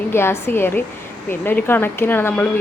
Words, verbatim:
Gas കയറി. പിന്നെ ഒരു കണക്കിനാണ് നമ്മൾ